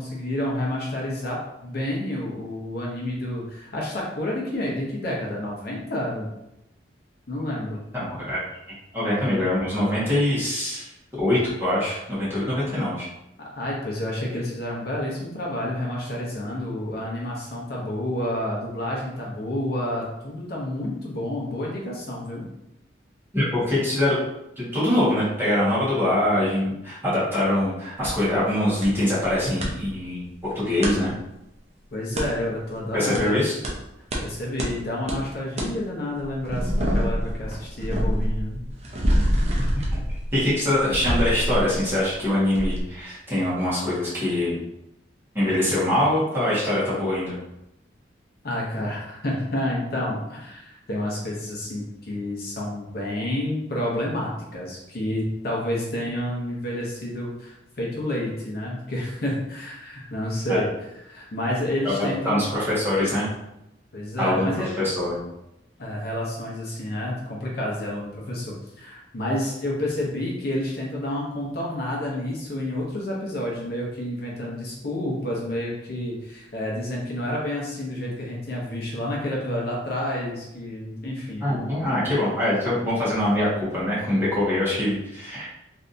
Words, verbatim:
conseguiram remasterizar bem o, o anime do. A Sakura de que, de que década? Noventa. Não lembro. Não, é noventa melhor, uns noventa e oito, eu acho. noventa e oito, noventa e nove. Ai, pois eu achei que eles fizeram um belíssimo trabalho remasterizando. A animação tá boa, a dublagem tá boa, tudo tá muito bom. Boa indicação, viu? É porque eles fizeram de tudo novo, né? Pegaram a nova dublagem, adaptaram as coisas, alguns itens aparecem em português, né? Pois é, eu tô Percebeu adorando. isso? Percebi, dá uma nostalgia danada lembrar assim daquela época que eu assistia bobinho. E o que que você tá achando da história, assim? Você acha que o anime tem algumas coisas que envelheceu mal ou a história tá boa ainda? Ah, cara, então, tem umas coisas assim que são bem problemáticas, que talvez tenham envelhecido feito leite, né? Porque, não sei. É, Mas eles tá tá têm. nos professores, né? Pois é, Aluno, mas professor. é, relações assim, né? Complicadas, ela, professor. Mas eu percebi que eles tentam dar uma contornada nisso em outros episódios, meio que inventando desculpas, meio que eh, dizendo que não era bem assim do jeito que a gente tinha visto lá naquele episódio lá atrás, que, enfim. Ah, que bom. É, então vamos fazendo uma meia-culpa, né? Com o decorrer, eu acho que